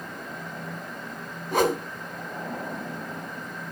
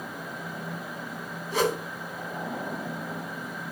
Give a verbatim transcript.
(no speech)